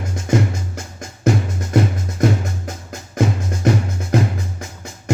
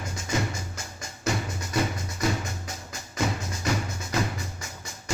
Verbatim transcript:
(no speech)